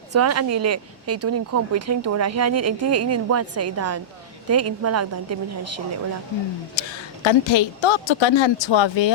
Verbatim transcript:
chuan ani le hei tunin khom pui thleng tura hianin engti in buat sei dan te in malak dan te min han shil le ola kan thei top chu kan han chua ve